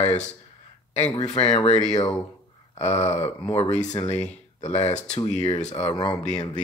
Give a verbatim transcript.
As Angry Fan Radio, uh, more recently, the last two years, uh, Rome D M V.